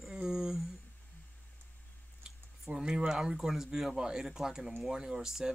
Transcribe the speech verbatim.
Uh, for me, right, I'm recording this video about eight o'clock in the morning or seven.